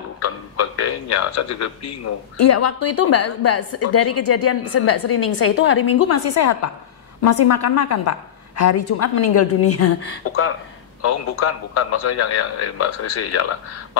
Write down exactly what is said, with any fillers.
dan sebagainya. Saya juga bingung. Iya, waktu itu Mbak, Mbak dari kejadian Mbak Sri Ningsih itu hari Minggu masih sehat Pak? Masih makan-makan Pak? Hari Jumat meninggal dunia. Bukan, oh bukan, bukan. Maksudnya yang, yang Mbak Sri Ningsih ya lah.